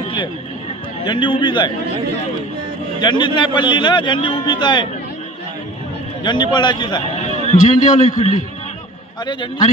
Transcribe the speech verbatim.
झेंडी उभीच आहे, झेंडीच नाही पडली ना, झेंडी उभीच आहे, झेंडी पडायचीच आहे. झेंडी आलो इकडली. अरे झेंडी